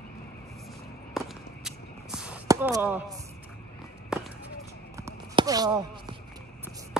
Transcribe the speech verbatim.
Oh. Oh.